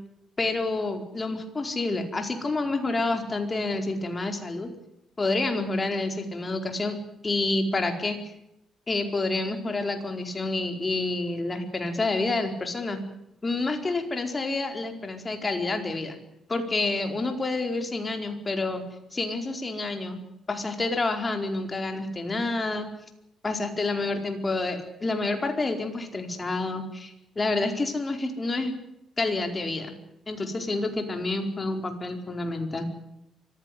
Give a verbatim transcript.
pero lo más posible. Así como han mejorado bastante en el sistema de salud, podría mejorar en el sistema de educación. ¿Y para qué? Eh, podría mejorar la condición y, y la esperanza de vida de las personas. Más que la esperanza de vida, la esperanza de calidad de vida. Porque uno puede vivir cien años, pero si en esos cien años pasaste trabajando y nunca ganaste nada, pasaste la mayor, tiempo de, la mayor parte del tiempo estresado, la verdad es que eso no es, no es calidad de vida. Entonces siento que también fue un papel fundamental.